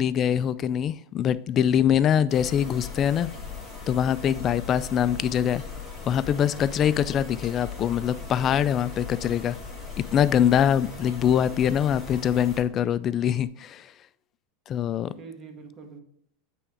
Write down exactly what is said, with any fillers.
दिल्ली गए हो कि नहीं, बट दिल्ली में ना जैसे ही घुसते हैं ना तो वहाँ पे एक बाईपास नाम की जगह है, वहाँ पे बस कचरा ही कचरा दिखेगा आपको, मतलब पहाड़ है वहाँ पे कचरे का। इतना गंदा लाइक बू आती है ना वहाँ पे जब एंटर करो दिल्ली। तो जी जी बिल्कुल बिल्कुल।